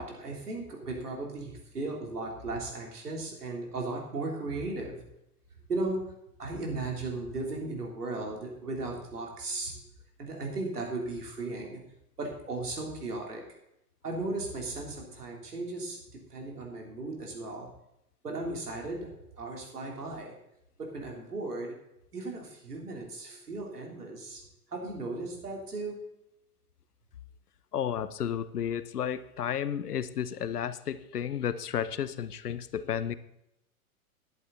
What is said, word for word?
I think we'd probably feel a lot less anxious and a lot more creative. You know, I imagine living in a world without clocks, and th- I think that would be freeing, but also chaotic. I've noticed my sense of time changes depending on my mood as well. When I'm excited, hours fly by, but when I'm bored, even a few minutes feel endless. Have you noticed that too? Oh, absolutely. It's like time is this elastic thing that stretches and shrinks depending